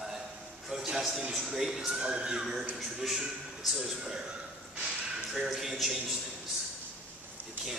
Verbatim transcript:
Uh, protesting is great. It's part of the American tradition, but so is prayer. And prayer can't change things. It can't.